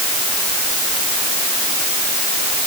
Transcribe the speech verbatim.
(no speech)